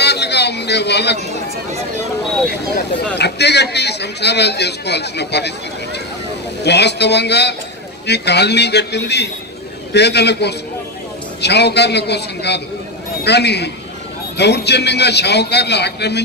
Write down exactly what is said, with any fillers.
ఉండే వాళ్ళకు అద్దెగట్టి సంసారాలు చేసుకోవాల్సిన పరిస్థితి వచ్చింది. వాస్తవంగా ఈ కాలనీ కట్టింది పేదల కోసం, షావుకారుల కోసం కాదు. కానీ దౌర్జన్యంగా షావుకారులు ఆక్రమించి